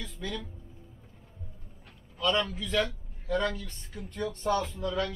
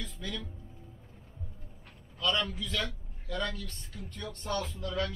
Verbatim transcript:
Benim aram güzel. Herhangi bir sıkıntı yok. Sağ olsunlar. Ben